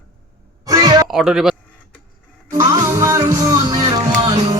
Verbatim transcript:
auto reverse আমার মনের মানুষ